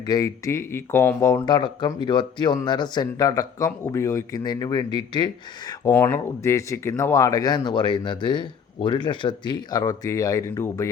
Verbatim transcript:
Gate ഈ compound അടക്കം ഇരുപത്തി ഒന്നര സെൻറ്റ് അടക്കം ഉപയോഗിക്കുന്നതിന് വേണ്ടിയിട്ട് ഓണർ ഉദ്ദേശിക്കുന്ന വാടക എന്ന് പറയുന്നത് ഒരു ലക്ഷത്തി അറുപത്തി അയ്യായിരം രൂപയാണ്.